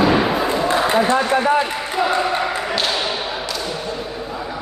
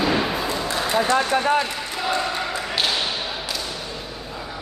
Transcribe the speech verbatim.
Kagat, kagat!